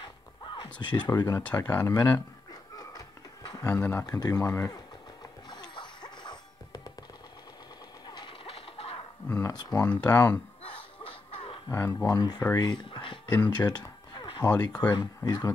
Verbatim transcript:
So she's probably going to tag out in a minute, and then I can do my move. And that's one down, and one very injured Harley Quinn. He's going to